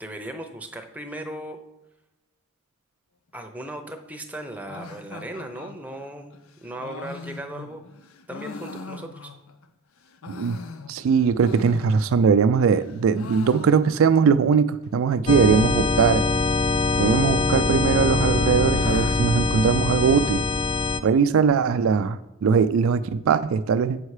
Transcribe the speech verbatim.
deberíamos buscar primero alguna otra pista en la, en la arena, ¿no? ¿No, no habrá llegado algo también junto con nosotros? Sí, yo creo que tienes razón. Deberíamos de, de- no creo que seamos los únicos que estamos aquí. Deberíamos buscar, deberíamos buscar primero a los alrededores a ver si nos encontramos algo útil. Revisa la, la- los, e- los equipajes, tal vez